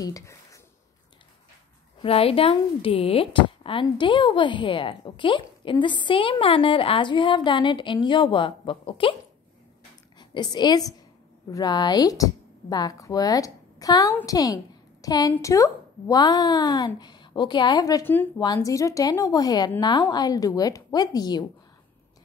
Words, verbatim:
Write down date and day over here, okay? In the same manner as you have done it in your workbook, okay? This is right backward counting. ten to one. Okay, I have written one, zero, ten over here. Now I'll do it with you.